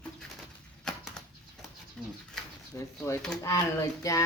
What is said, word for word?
สวยๆทุกอันเลยจ้า